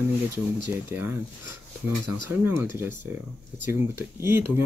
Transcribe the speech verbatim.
하는 게 좋은지에 대한 동영상 설명을 드렸어요. 지금부터 이 동영상